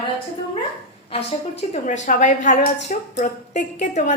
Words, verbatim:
ভালো আছো তোমরা? আশা করছি তোমরা সবাই ভালো আছো। প্রত্যেককে তোমাদের